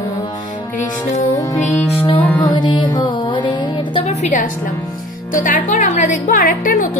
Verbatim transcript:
কৃষ্ণ কৃষ্ণ হরে হরে। এটা তো আবার ফিরে আসলাম। তো তারপর আমরা দেখবো আর একটা নতুন